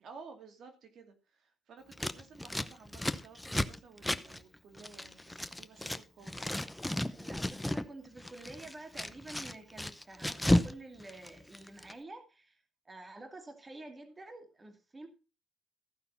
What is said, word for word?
آه بالضبط كده، فأنا كنت أساسًا باحب عامةً سواء في المدرسة وال والكلية يعني ما كانش في مشاكل خالص. لأ بُص أنا كنت في الكلية بقى تقريبًا كانت علاقتي بكل ال اللي معايا آآ علاقة سطحية جدًا في